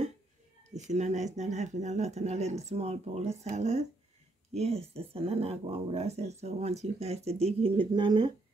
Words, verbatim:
If Nana is not having a lot and a little small bowl of salad, yes, that's a Nana going with ourselves. So I want you guys to dig in with Nana